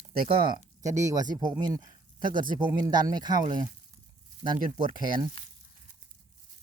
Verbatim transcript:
แต่ก็จะดีกว่าสิบหกมิลถ้าเกิดสิบหกมิลดันไม่เข้าเลยดันจนปวดแขน